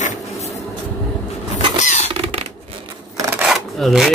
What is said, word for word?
अरे